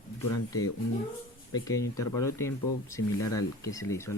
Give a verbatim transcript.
durante un pequeño intervalo de tiempo similar al que se le hizo a la